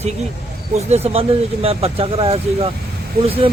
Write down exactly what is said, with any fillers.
ਸੀਗੀ। ਉਸ ਦੇ ਸੰਬੰਧ ਵਿੱਚ ਮੈਂ ਪਰਚਾ ਕਰਾਇਆ ਸੀਗਾ। ਪੁਲਿਸ ਨੇ